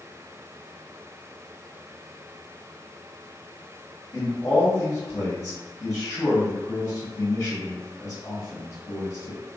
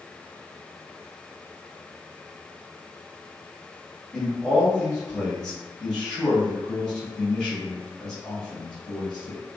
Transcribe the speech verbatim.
In all these plays he is sure of the girls taking initiative as often as boys do.